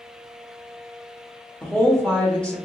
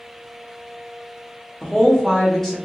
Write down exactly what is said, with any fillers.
whole five